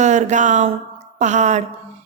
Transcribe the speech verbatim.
गाव, पहाड